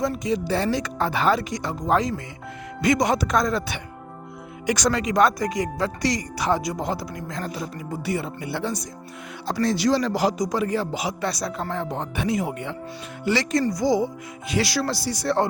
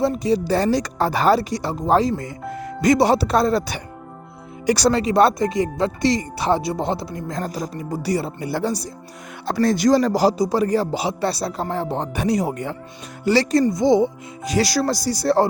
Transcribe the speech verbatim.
जीवन के दैनिक आधार की अगुवाई में भी बहुत कार्यरत है। एक समय की बात है कि एक व्यक्ति था जो बहुत अपनी मेहनत और अपनी बुद्धि और अपनी लगन से अपने जीवन में बहुत ऊपर गया, बहुत पैसा कमाया, बहुत धनी हो गया, लेकिन वो यीशु मसीह से और